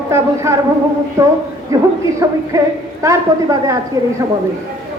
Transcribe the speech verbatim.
এবং সার্বভৌমত্ব যে হুমকির সমীক্ষে তার প্রতিবাদে আজকের এই সমাবেশ।